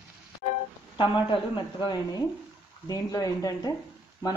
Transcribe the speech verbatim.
టమాటాలు మెత్తగా అయినాయి. దీంట్లో ఏంటంటే మనం